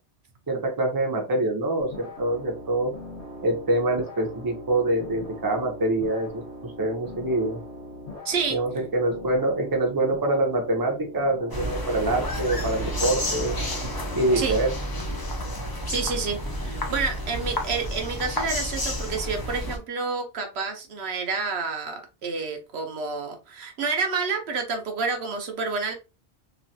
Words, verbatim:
cierta clase de materias, ¿no? O cierto, cierto el tema en específico de, de, de cada materia, eso sucede muy seguido. Sí, Digamos, el que no es bueno, el que no es bueno para las matemáticas, es bueno para el arte o para el deporte y sí, viceversa. sí, sí, sí. Bueno, en mi, en, en mi caso era gracioso porque si yo, por ejemplo, capaz no era eh, como... No era mala, pero tampoco era como súper buena